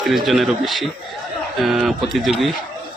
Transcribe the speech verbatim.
ত্রিশ জনেরও বেশি প্রতিযোগী